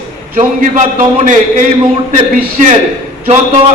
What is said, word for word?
জঙ্গিবাদ দমনে এই মুহূর্তে বিশ্বের যত